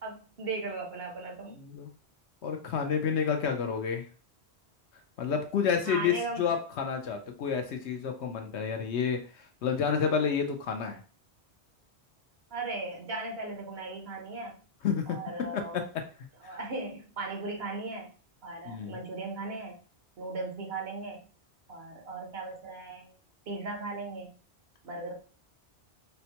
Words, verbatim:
अब देख लो अपना अपना तुम। और खाने पीने का क्या करोगे? मतलब कुछ ऐसी खाने डिश का जो आप खाना चाहते हो, कोई ऐसी चीज जो आपको मन करे यार ये, मतलब जाने से पहले ये तो खाना है। अरे जाने से पहले देखो मैगी खानी है, और अ, पानी पूरी खानी है, और हम्म। मंचूरियन खाने हैं, नूडल्स भी खा लेंगे, और और क्या बच रहा है, पिज्जा खा लेंगे, बर्गर